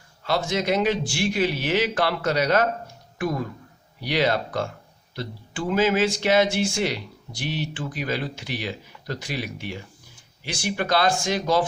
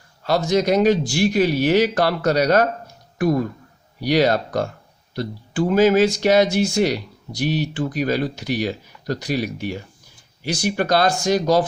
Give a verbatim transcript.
आप देखेंगे जी के लिए काम करेगा टू, ये है आपका, तो टू में इमेज क्या है जी से, जी टू की वैल्यू थ्री है तो थ्री लिख दिया। इसी प्रकार से गॉफ